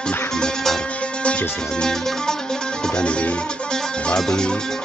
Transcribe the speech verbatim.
محمد عارف جزاوي، خدا نوی، بابی